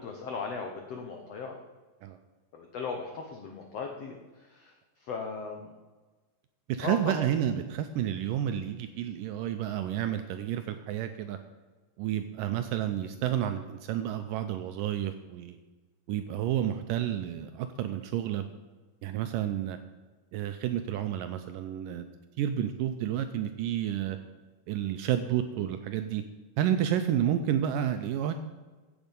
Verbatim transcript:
وأسأله عليها وبادّي له معطيات، آه. فبالتالي هو بيحتفظ بالمعطيات ديّة. ف آمم بتخاف آه بقى طبعًا. هنا بتخاف من اليوم اللي ييجي فيه الAI بقى ويعمل تغيير في الحياة كده، ويبقى مثلًا يستغنوا عن الإنسان بقى في بعض الوظايف و ويبقى هو مُحتَل أكتر من شُغلة، يعني مثلًا آآ خدمة العُملا مثلًا، كتير بنشوف دلوقتي إن في الchatbot والحاجات دي، هل أنت شايف إن ممكن بقى الAI